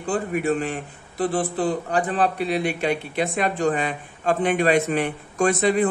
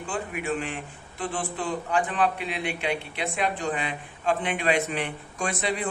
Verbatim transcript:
एक और वीडियो में। तो दोस्तों आज हम आपके लिए लेकर आए कि कैसे आप जो है अपने डिवाइस में कोई से भी